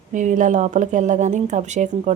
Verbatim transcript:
మేము ఇలా లోపలికి వెళ్ళగానే ఇంకా అభిషేకం కూడా